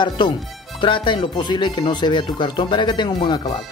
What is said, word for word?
Cartón. Trata en lo posible que no se vea tu cartón para que tenga un buen acabado.